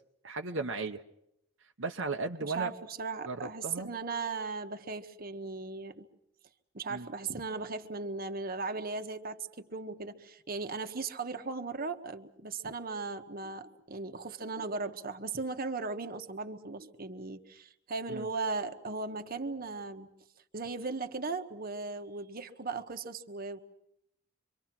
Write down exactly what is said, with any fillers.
حاجة جماعية، بس على قد مش وأنا عارفة بصراحة، باحس إن جرّبتها أنا باخاف يعني مش عارفة، إمم. باحس إن أنا باخاف من من الألعاب اللي هي زي بتاعة escape room وكده، يعني أنا في صحابي راحوها مرّة آآ، بس أنا ما ما يعني خُفت إن أنا أجرّب بصراحة، بس هُم كانوا مرعوبين أصلًا بعد ما خلّصوا، يعني فاهم اللي إمم. هو هو مكان زي فيلا كده و وبيحكوا بقى قصص و